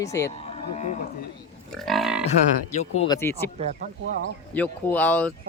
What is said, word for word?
พิเศษยกคู่กับสิยกคู่กับสิสิบแปดพันกว่าเอายกคู่เอา